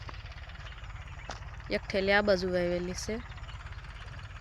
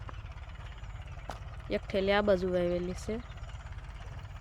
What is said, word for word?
એક ઠેલી આ બાજુ વાવેલી છે